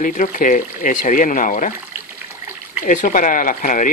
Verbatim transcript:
litros que echaría en una hora. Eso para las panaderías.